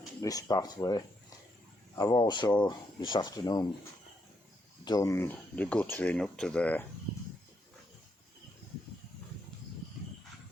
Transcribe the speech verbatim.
this pathway. I've also this afternoon done the guttering up to there.